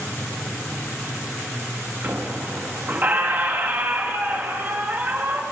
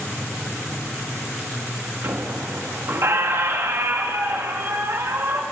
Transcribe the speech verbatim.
(no speech)